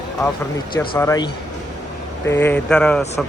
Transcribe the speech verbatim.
ਆ ਫਰਨੀਚਰ ਸਾਰਾ ਹੀ। ਤੇ इधर